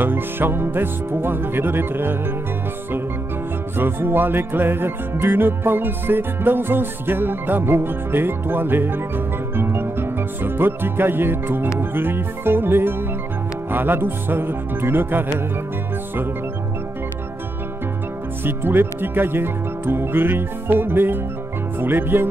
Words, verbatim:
Un chant d'espoir et de détresse, je vois l'éclair d'une pensée dans un ciel d'amour étoilé. Ce petit cahier tout griffonné à la douceur d'une caresse. Si tous les petits cahiers tout griffonnés voulaient bien